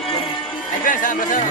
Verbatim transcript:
అయిపోయింది సార్ ప్రసాదం.